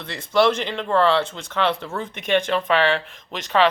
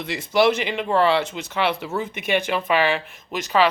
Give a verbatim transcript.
The explosion in the garage, which caused the roof to catch on fire, which caused